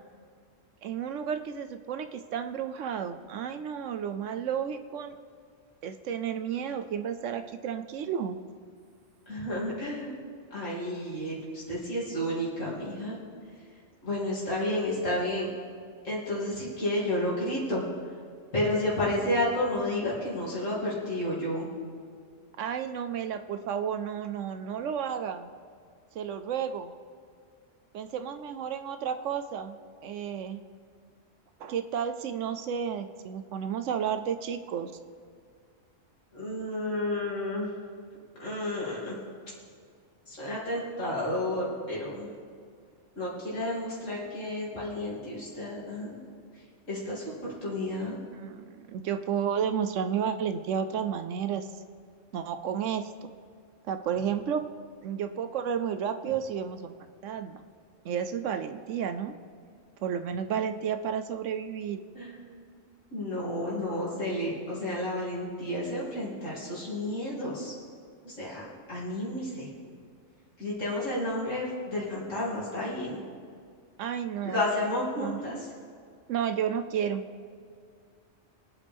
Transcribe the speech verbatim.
en un lugar que se supone que está embrujado. Ay, no, lo más lógico es tener miedo. ¿Quién va a estar aquí tranquilo? Ay, usted sí es única, mija. Bueno, está bien, está bien. Entonces, si quiere, yo lo grito. Pero si aparece algo, no diga que no se lo advertí o yo. Ay, no, Mela, por favor, no, no, no lo haga. Se lo ruego. Pensemos mejor en otra cosa. Eh, ¿qué tal si no sé, si nos ponemos a hablar de chicos? Mm, mm, suena tentador, pero no quiere demostrar que es valiente usted. Esta es su oportunidad. Yo puedo demostrar mi valentía de otras maneras, no con esto. O sea, por ejemplo, yo puedo correr muy rápido si vemos un fantasma. Y eso es valentía, ¿no? Por lo menos valentía para sobrevivir. No, no, Cele, o sea, la valentía es enfrentar sus miedos. O sea, anímese. Gritemos el nombre del fantasma, está ahí. Ay, no. Lo hacemos juntas. No, yo no quiero.